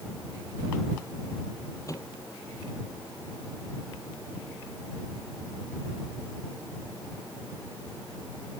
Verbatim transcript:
(no speech)